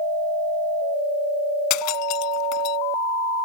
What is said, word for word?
(no speech)